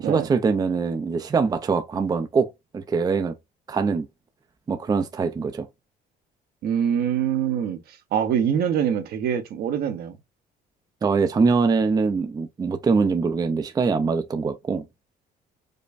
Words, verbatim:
네. 휴가철 되면은 이제 시간 맞춰갖고 한번 꼭 이렇게 여행을 가는 뭐 그런 스타일인 거죠. 음, 아, 그 이 년 전이면 되게 좀 오래됐네요. 어, 예, 작년에는 뭐 때문인지 모르겠는데 시간이 안 맞았던 것 같고,